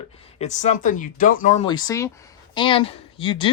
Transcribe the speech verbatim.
It's something you don't normally see, and you do